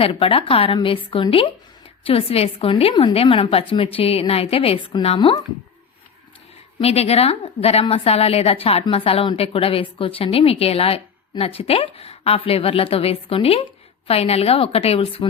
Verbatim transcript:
సరిపడా కారం వేసుకోండి, చూసి వేసుకోండి. ముందే మనం పచ్చిమిర్చిని అయితే వేసుకున్నాము. మీ దగ్గర గరం మసాలా లేదా చాట్ మసాలా ఉంటే కూడా వేసుకోవచ్చండి. మీకు ఎలా నచ్చితే ఆ ఫ్లేవర్లతో వేసుకోండి. ఫైనల్గా ఒక టేబుల్ స్పూన్